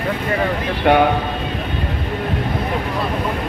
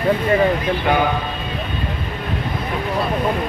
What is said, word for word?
इसका